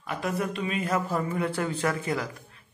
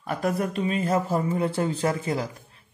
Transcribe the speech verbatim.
आता जर तुम्ही ह्या फॉर्म्युल्याचा विचार केलात